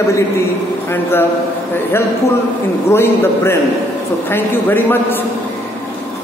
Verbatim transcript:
ability and the uh, helpful in growing the brain. So thank you very much.